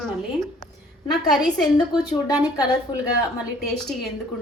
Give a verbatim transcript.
మళ్ళీ నా కర్రీస్ ఎందుకు చూడడానికి కలర్ఫుల్గా మళ్ళీ టేస్టీగా ఎందుకు